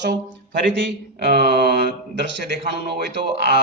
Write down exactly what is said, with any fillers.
સૌ ફરીથી દ્રશ્ય દેખાણું ન હોય તો આ